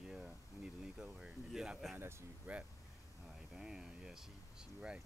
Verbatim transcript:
Yeah, we need to link over. And yeah. then I found out she rap. I'm like, damn, yeah, she she right.